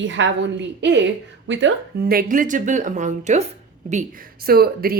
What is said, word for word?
we have only A with a negligible amount of B. So the